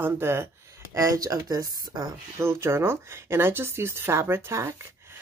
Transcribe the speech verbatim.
on the edge of this uh, little journal. And I just used Fabri-Tac.